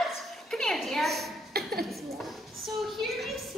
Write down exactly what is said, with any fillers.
Come here, dear. So here you see